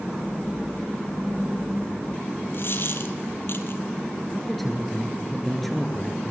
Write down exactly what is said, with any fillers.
It is a potential